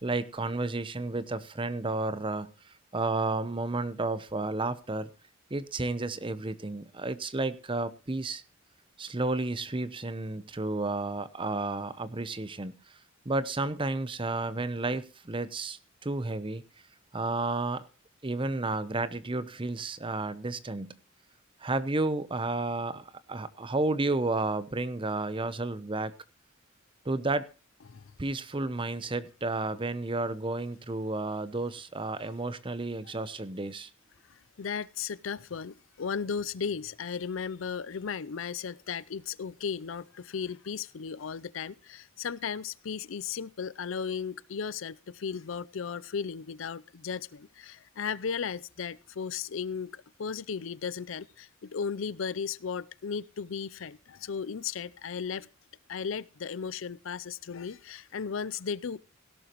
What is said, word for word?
like conversation with a friend or uh, a moment of uh, laughter. It changes everything. It's like uh, peace slowly sweeps in through uh, uh, appreciation. But sometimes uh, when life gets too heavy, uh, even uh, gratitude feels uh, distant. Have you uh, uh, how do you uh, bring uh, yourself back to that peaceful mindset uh, when you're going through uh, those uh, emotionally exhausted days? That's a tough one. On those days, I remember remind myself that it's okay not to feel peacefully all the time. Sometimes peace is simple, allowing yourself to feel what you're feeling without judgment. I have realized that forcing positively doesn't help. It only buries what need to be felt. So instead, I left I let the emotion passes through me, and once they do,